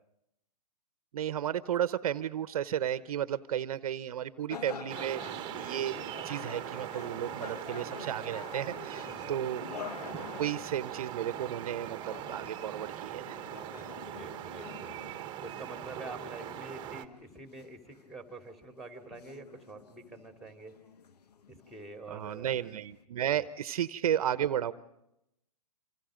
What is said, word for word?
नहीं, हमारे थोड़ा-सा फैमिली रूट्स ऐसे रहे कि मतलब कहीं न कहीं हमारी पूरी फैमिली में ये चीज़ है कि मतलब वो लोग मदद के लिए सबसे आगे रहते हैं। तो वही सेम चीज़ मेरे को उन्होंने मतलब आगे फॉरवर्ड की है। Okay, okay. तो इसका मतलब है आप लाइफ में इसी इसी में इसी अ, प्रोफ़ेशन को आगे बढ़ाएँगे या कुछ और भी करना चाहेंगे इसके और अ, नहीं, नहीं, मैं इसी के आगे बढ़ा हूँ।